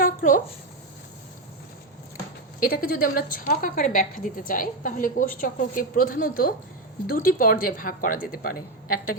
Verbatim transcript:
চক্র, এটাকে যদি আমরা ছক আকারে ব্যাখ্যা দিতে চাই তাহলে কোষ চক্রকে প্রধানত দুটি পর্যায়ে ভাগ করা যেতে পারে। একটা